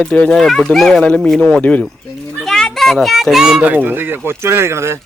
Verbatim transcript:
ഇട്ട് കഴിഞ്ഞാൽ എവിടുന്ന് വേണേലും മീൻ ഓടി വരും. അതാ തെങ്ങിന്റെ പൊങ്ങ്. കൊച്ചുള്ളി കഴിക്കണത്